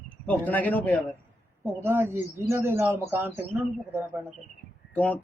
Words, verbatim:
ਭੁਗਤਣਾ ਕਿਹਨੂੰ ਪਿਆ ਫਿਰ? ਭੁਗਤਣਾ ਜਿਹਨਾਂ ਦੇ ਨਾਲ ਮਕਾਨ ਤੇ ਉਹਨਾਂ ਨੂੰ ਭੁਗਤਣਾ ਪੈਣਾ। ਕੌਣ